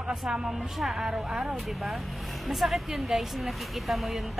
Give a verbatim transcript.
Kasama mo siya araw-araw, di ba? Masakit yun guys, yung nakikita mo yun